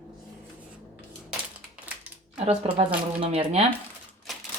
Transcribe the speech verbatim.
Rozprowadzam równomiernie.